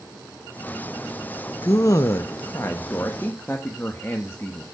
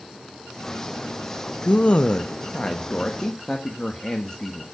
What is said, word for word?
Good. Hi, Dorothy. Glad that you're handsy.